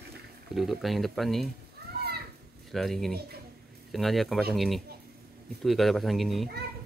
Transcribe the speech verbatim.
Kedudukan yang depan nih selalu gini. Sengaja akan pasang gini. Itu kalau pasang gini